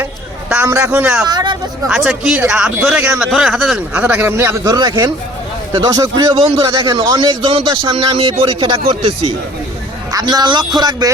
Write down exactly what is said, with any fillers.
তা আমরা এখন আচ্ছা কি আপনি ধরে রাখেন ধরে হাতে রাখেন হাতে রাখেন আপনি আপনি ধরে রাখেন। তো দর্শক প্রিয় বন্ধুরা দেখেন অনেক জনতার সামনে আমি এই পরীক্ষাটা করতেছি, আপনারা লক্ষ্য রাখবেন।